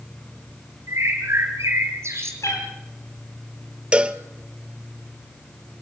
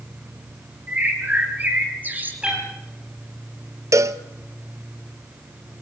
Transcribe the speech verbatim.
(no speech)